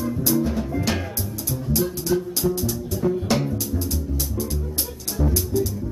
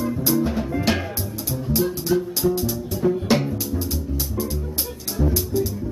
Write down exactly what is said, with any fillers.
(no speech)